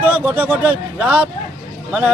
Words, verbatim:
গোটে গোটে রাত মানে